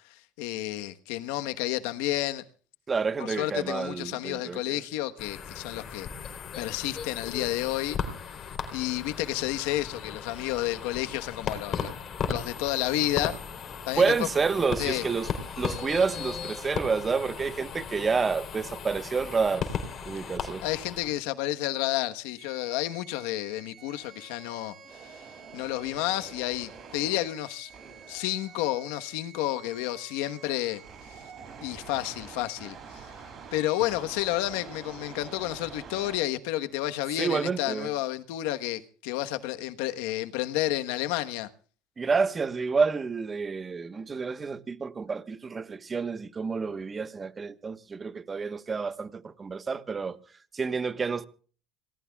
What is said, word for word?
eh, que no me caía tan bien. Claro, hay gente Por suerte que tengo mal, muchos amigos del colegio que, que son los que persisten al día de hoy. Y viste que se dice eso, que los amigos del colegio son como los, los de toda la vida. También pueden serlos, sí. Si es que los, los cuidas y los preservas, ¿verdad? Porque hay gente que ya desapareció del radar, en mi caso. Hay gente que desaparece del radar, sí. Yo, hay muchos de, de mi curso que ya no, no los vi más. Y hay, te diría que unos cinco, unos cinco que veo siempre y fácil, fácil. Pero bueno, José, la verdad me, me, me encantó conocer tu historia y espero que te vaya bien sí, en esta nueva aventura que, que vas a empre, eh, emprender en Alemania. Gracias, igual, eh, muchas gracias a ti por compartir tus reflexiones y cómo lo vivías en aquel entonces. Yo creo que todavía nos queda bastante por conversar, pero sí entiendo que ya nos